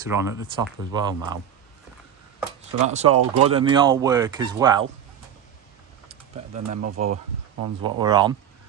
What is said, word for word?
on at the top as well now, so that's all good, and they all work as well, better than them other ones what we're on.